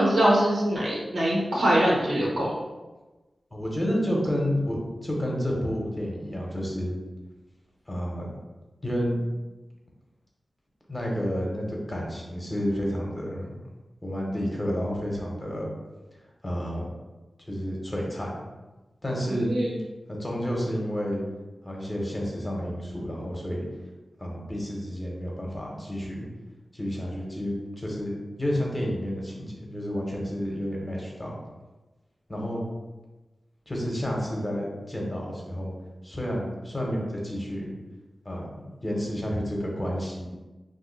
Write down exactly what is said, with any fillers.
知道是是哪一哪一块让你觉得有共鸣。我觉得就跟我就跟这部电影一样，就是呃，因为那个那个感情是非常的罗曼蒂克，然后非常的呃就是璀璨，但是嗯呃终究是因为啊、呃一些现实上的因素，然后所以啊、呃彼此之间没有办法继续继续下去，继续就是有点像电影里面的情节，就是完全是有点 match 到，然后就是下次再见到的时候，虽然虽然没有再继续呃延迟下去这个关系。